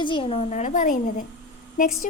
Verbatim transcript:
ചെയ്യണമെന്നാണ് പറയുന്നത്. നെക്സ്റ്റ്